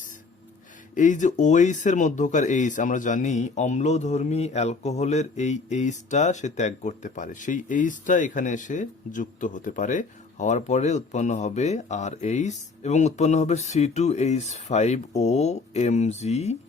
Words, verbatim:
এই যে ওএইচ এর মধ্যকার এইচ, আমরা জানি অম্লধর্মী অ্যালকোহলের এই এইচটা সে ত্যাগ করতে পারে, সেই এইচটা এখানে এসে যুক্ত হতে পারে, হওয়ার পরে উৎপন্ন হবে আর এইচ এবং উৎপন্ন হবে সি টু এইচ ফাইভ ও এম জি